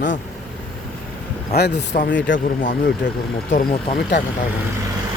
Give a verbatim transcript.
না, হ্যাঁ দোস্ত আমি এটা করবো, আমি ওইটা করবো, তোর মতো আমি টাকা পাবো না।